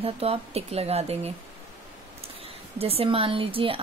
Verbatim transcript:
तो आप टिक लगा देंगे। जैसे मान लीजिए